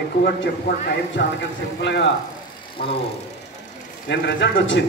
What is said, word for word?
ఎక్కువగా చెప్పుకోవడం టైం చాలా సింపుల్గా మనం నేను రిజల్ట్ వచ్చింది